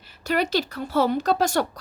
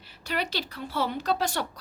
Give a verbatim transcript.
ธุรกิจของผมก็ประสบ